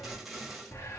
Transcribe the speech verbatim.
(no speech)